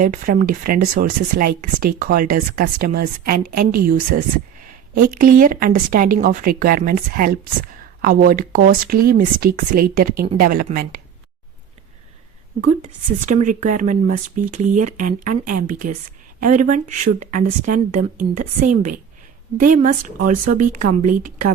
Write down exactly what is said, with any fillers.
from different sources like stakeholders, customers, and end users. A clear understanding of requirements helps avoid costly mistakes later in development. Good system requirement must be clear and unambiguous. Everyone should understand them in the same way. They must also be complete,